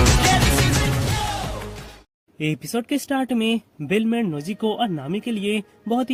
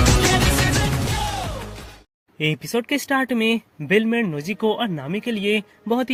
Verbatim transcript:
episode के start में bill में नोजिको और नामी के लिए बहुत ही